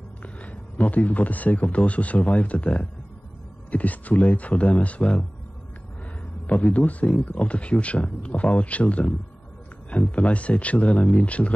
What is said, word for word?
Not even for the sake of those who survived the death. It is too late for them as well. But we do think of the future, of our children. And when I say children, I mean children